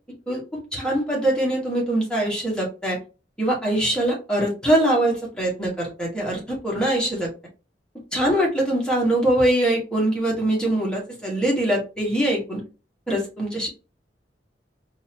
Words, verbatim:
की तू खूप छान पद्धतीने तुम्ही तुमचं आयुष्य जगताय किंवा आयुष्याला अर्थ लावायचा प्रयत्न करताय. ते अर्थपूर्ण आयुष्य जगताय. खूप छान वाटलं तुमचा अनुभवही ऐकून किंवा तुम्ही जे मोलाचे सल्ले दिलात तेही ऐकून. खरंच तुमच्याशी